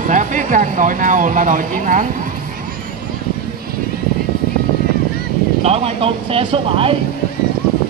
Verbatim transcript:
sẽ biết rằng đội nào là đội chiến thắng. Đội ngoài cùng xe số bảy